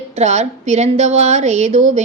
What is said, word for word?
பிறந்தவாறேதோ